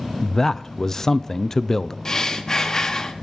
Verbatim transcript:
That was something to build on.